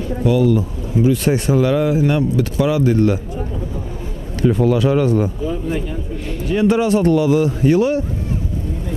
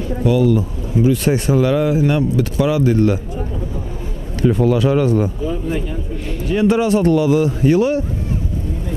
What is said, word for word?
Oldu. bir yüz səksənlərə yine bitib para dediler. Telefonlaşarız da. Cendera satıladı. Yılı?